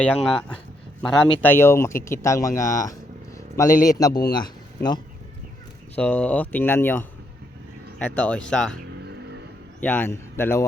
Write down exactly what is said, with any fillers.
Kaya nga marami tayong makikitang mga maliliit na bunga, no? So, oh, tingnan nyo. Ito, oh, isa. Yan, dalawa.